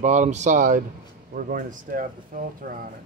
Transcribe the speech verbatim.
Bottom side, we're going to stab the filter on it.